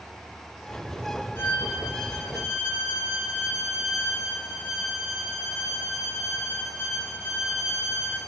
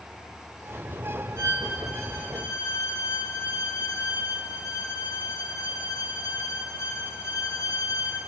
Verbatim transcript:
(no speech)